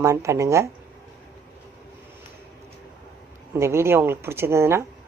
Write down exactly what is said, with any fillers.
Comment பண்ணுங்கள். இந்த video உங்களுக்கு பிடிச்சிருந்ததுன்னா